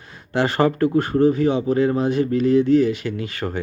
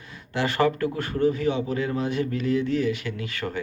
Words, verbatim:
তার সবটুকু সুরভি অপরের মাঝে বিলিয়ে দিয়ে সে নিঃস্ব হয়ে